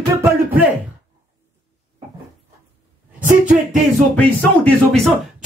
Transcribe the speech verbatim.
ne peux pas lui plaire. Si tu es désobéissant ou désobéissant,